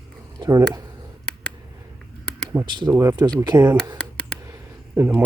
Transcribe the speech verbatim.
Turn it as much to the left as we can. And the